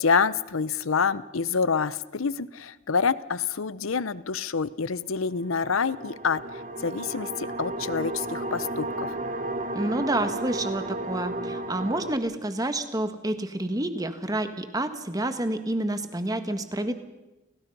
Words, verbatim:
Христианство, ислам и зороастризм говорят о суде над душой и разделении на рай и ад в зависимости от человеческих поступков. Ну да, слышала такое. А можно ли сказать, что в этих религиях рай и ад связаны именно с понятием справедливости?